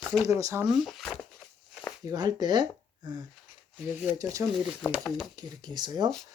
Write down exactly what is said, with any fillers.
서울대로 삼 이거 할 때 어, 여기가 저 처음에 이렇게, 이렇게 이렇게 이렇게 있어요.